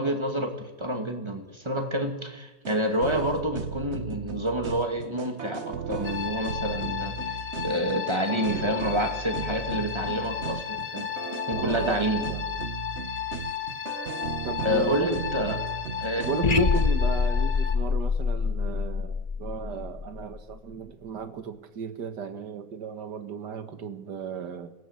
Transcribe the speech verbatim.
وجهة نظرك تحترم جدا، بس انا بتكلم يعني الرواية برضو بتكون النظام اللي هو ايه ممتع اكتر من ان هو مثلا آه، تعليمي، فاهم؟ على عكس الحاجات اللي بتعلمك اصلا، فاهم؟ تكون كلها تعليم. طب آه، قول لي انت. آه، برضه ممكن نبقى ننزل في مرة مثلا، آه، اللي هو أنا مثلا ممكن يكون معايا كتب كتير كده تعليمية وكده، وأنا برضه معايا كتب آه،